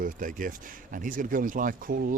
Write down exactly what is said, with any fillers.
birthday gift, and he's going to be on his live call